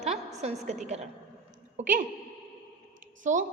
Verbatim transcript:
था संस्कृतिकरण. ओके, सो